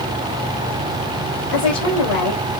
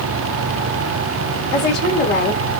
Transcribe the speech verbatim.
As I turned away,